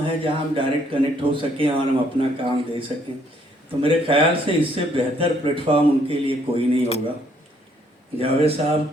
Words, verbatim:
है जहाँ हम डायरेक्ट कनेक्ट हो सकें और हम अपना काम दे सकें। तो मेरे ख्याल से इससे बेहतर प्लेटफॉर्म उनके लिए कोई नहीं होगा। जावेद साहब